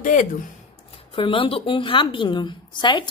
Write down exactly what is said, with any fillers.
dedo, formando um rabinho, certo?